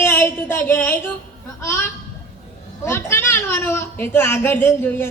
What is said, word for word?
આવ્યું તું તાર ઘેર આવી તું? હા, વોટ કને આલવાનો? એ તો આગળ જઈને જોઈએ.